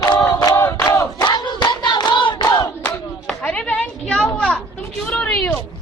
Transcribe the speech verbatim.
अरे बहन क्या हुआ, तुम क्यों रो रही हो?